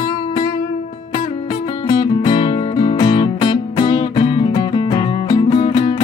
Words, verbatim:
(no speech)